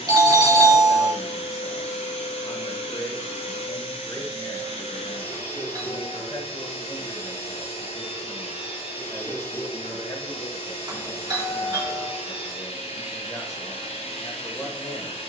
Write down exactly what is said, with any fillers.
Values uh, common courage and braveness to the professional leader myself, to this team. I wish that you know every bit of this, of this team that, that was Team Joshua, not for one man.